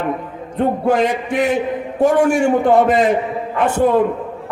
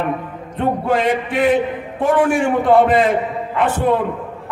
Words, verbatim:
যোগ্য একটি কলোনির মতো হবে। আসুন